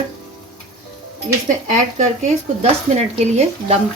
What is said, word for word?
इसमें ऐड करके इसको दस मिनट के लिए दम